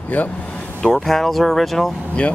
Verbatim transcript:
Yep. Door panels are original? Yep.